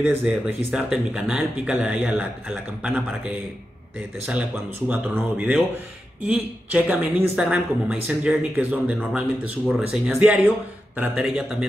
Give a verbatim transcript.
de registrarte en mi canal, pícale ahí a la, a la campana para que te, te salga cuando suba otro nuevo video. Y chécame en Instagram como MyZenJourney, que es donde normalmente subo reseñas diario. Trataré ya también